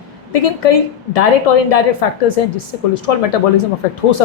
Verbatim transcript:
लेकिन कई डायरेक्ट और इनडायरेक्ट फैक्टर्स हैं जिससे कोलेस्ट्रॉल मेटाबॉलिज्म अफेक्ट हो सकता है।